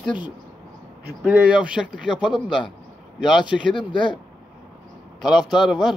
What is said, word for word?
Cübbeliye yavşaklık yapalım da, yağ çekelim de taraftarı var.